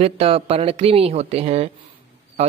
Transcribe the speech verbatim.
पर्णकृमि होते हैं।